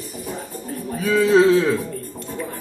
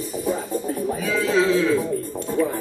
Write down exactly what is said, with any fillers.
Yeah, yeah, yeah.